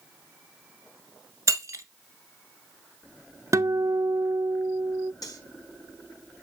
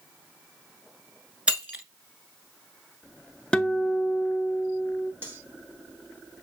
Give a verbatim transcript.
(no speech)